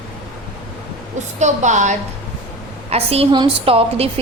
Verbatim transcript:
ਉਸ ਤੋਂ ਬਾਅਦ ਅਸੀਂ ਹੁਣ ਸਟਾਕ ਦੀ